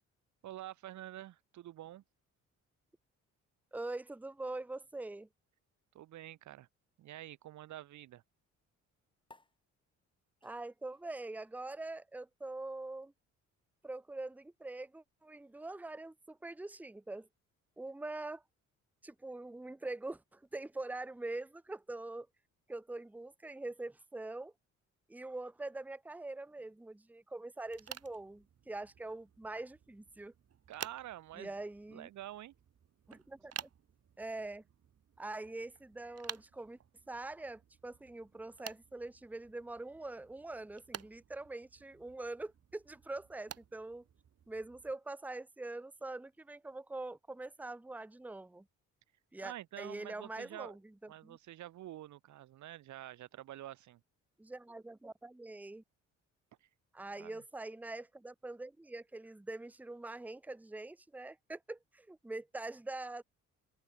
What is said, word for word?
Olá, Fernanda, tudo bom? Oi, tudo bom? E você? Tô bem, cara. E aí, como anda a vida? Ai, tô bem. Agora eu tô procurando emprego em duas áreas super distintas. Uma, tipo, um emprego temporário mesmo, que eu tô, que eu tô em busca, em recepção, e o outro é da minha carreira mesmo, de comissária de voo, que acho que é o mais difícil. Cara, E mas aí, legal, hein? é, aí esse da, de comissária, tipo assim, o processo seletivo ele demora um, an um ano, assim, literalmente um ano de processo. Então, mesmo se eu passar esse ano, só ano que vem que eu vou co começar a voar de novo. E aí Ah, então, ele mas é o você mais já, longo, então mas você já voou no caso, né? Já, já trabalhou assim. já, já trabalhei. Aí eu Cara, saí na época da pandemia, que eles demitiram uma renca de gente, né? Metade da,